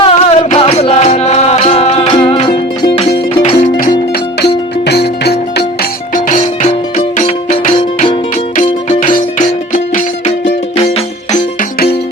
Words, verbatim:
ভাবলা না